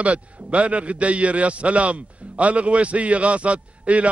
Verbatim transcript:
بين غدير. يا سلام، الغويسية غاصت إلى